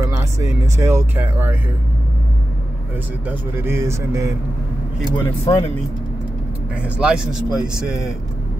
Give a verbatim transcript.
And I seen this Hellcat right here. That's, it, that's what it is. And then he went in front of me, and his license plate said